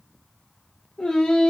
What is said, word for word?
Mm.